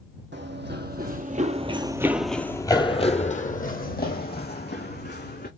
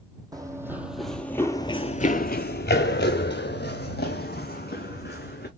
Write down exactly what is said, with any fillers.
(no speech)